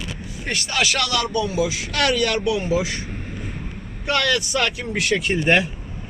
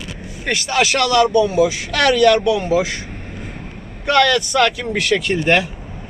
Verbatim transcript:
İşte aşağılar bomboş. Her yer bomboş. Gayet sakin bir şekilde